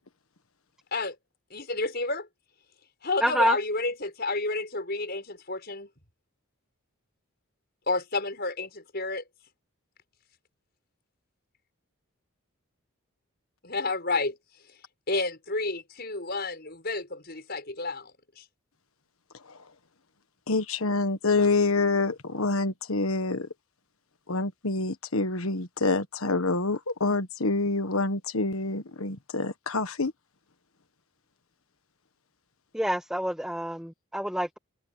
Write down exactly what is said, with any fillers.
Uh, you said the receiver? Helga, uh-huh. are you ready to, t- are you ready to read Ancient's Fortune? Or summon her ancient spirits? Right. In three, two, one, welcome to the Psychic Lounge. Ancient, do you want to want me to read the tarot, or do you want to read the coffee? Yes, I would. Um, I would like